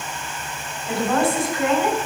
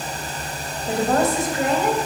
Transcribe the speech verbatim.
The divorce is granted?